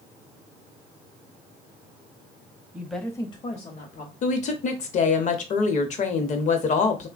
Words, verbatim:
You'd better think twice on that, Paul. But we took next day a much earlier train than was at all